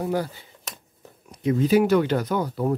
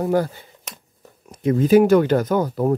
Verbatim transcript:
나 이게 위생적이라서 너무